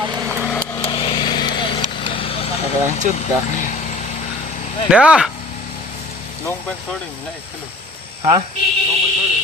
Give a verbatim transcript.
Lanjut dah. Ya. Long back sorry, naik dulu. Hah? Long back sorry.